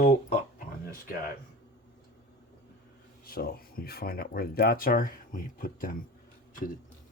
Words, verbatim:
go up on this guy. So we find out where the dots are. We put them to the